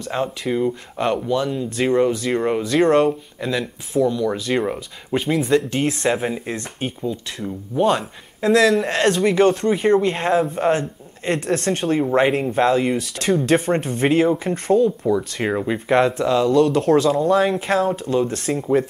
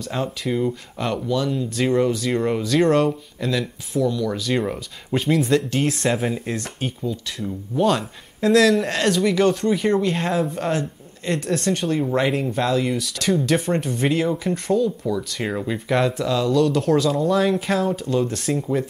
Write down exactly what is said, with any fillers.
out to uh, one, zero, zero, zero, and then four more zeros, which means that D seven is equal to one. And then as we go through here, we have uh, it essentially writing values to different video control ports here. We've got uh, load the horizontal line count, load the sync width